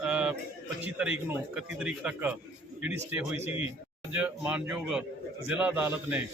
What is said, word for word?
ਪੱਚੀ ਤਰੀਕ ਨੂੰ ਇਕੱਤੀ ਤਰੀਕ ਤੱਕ ਜਿਹੜੀ ਸਟੇ ਹੋਈ ਸੀਗੀ, ਅੱਜ ਮਾਨਯੋਗ ਜ਼ਿਲ੍ਹਾ ਅਦਾਲਤ ਨੇ